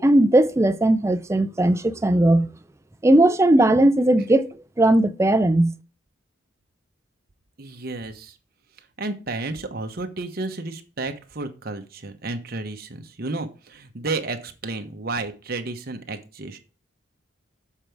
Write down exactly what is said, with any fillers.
And this lesson helps in friendships and work. Emotional balance is a gift from the parents. Yes. And parents also teach us respect for culture and traditions. You know, they explain why tradition exists,